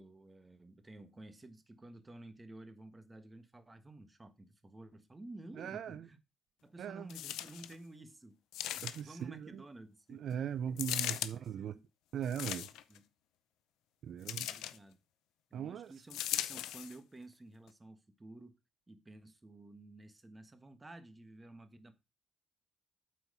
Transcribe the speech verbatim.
Eu tenho conhecidos que quando estão no interior e vão para a cidade grande falam, ah, vamos no shopping, por favor. Eu falo, não. É, a pessoa é. não, mas eu não tenho isso. Vamos no McDonald's. É, vamos comer no McDonald's. É, velho. Entendeu? Eu então, acho que isso é uma questão. Quando eu penso em relação ao futuro e penso nessa, nessa vontade de viver uma vida